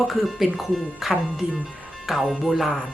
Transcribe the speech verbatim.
ก็คือเป็นคูคันดินเก่าโบราณ